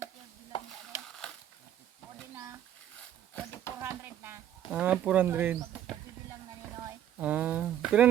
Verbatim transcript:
bilang na ano. O di na. O di four hundred na. Ah, four hundred. Bibilang na ninoy. Ah, pero